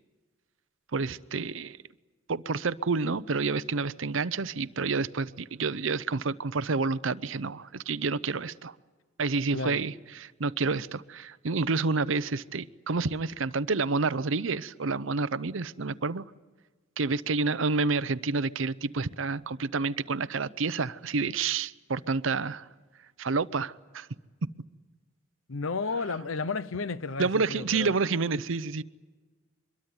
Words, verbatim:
por este, por, por ser cool, ¿no? Pero ya ves que una vez te enganchas y, pero ya después, yo, yo con, con fuerza de voluntad dije, no, yo, yo no quiero esto. Ahí sí, sí claro. Fue, no quiero esto. Incluso una vez, este, ¿cómo se llama ese cantante? La Mona Rodríguez o la Mona Ramírez, no me acuerdo. Que ves que hay una, un meme argentino de que el tipo está completamente con la cara tiesa, así de por tanta falopa. No, la, la Mona Jiménez. Que la Mona, sí, la Mona Jiménez, sí, sí, sí.